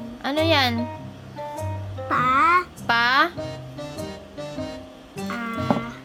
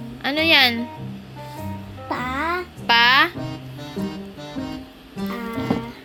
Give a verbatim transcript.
Ano yan? Pa. Pa?